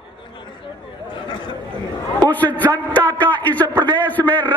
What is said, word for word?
उस जनता का इस प्रदेश में